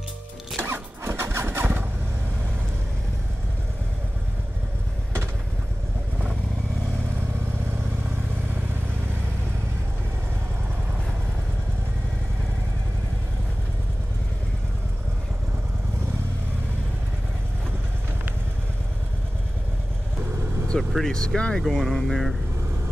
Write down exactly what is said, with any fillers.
It's a pretty sky going on there.